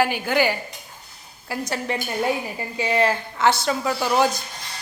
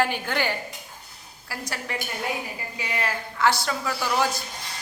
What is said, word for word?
ઘરે કંચનબેનને લઈને, કેમ કે આશ્રમ પર તો રોજ